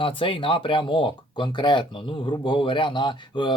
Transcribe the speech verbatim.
на цей напрямок конкретно, ну, грубо говоря, на